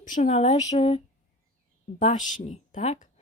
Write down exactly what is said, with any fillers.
przynależy baśni, tak?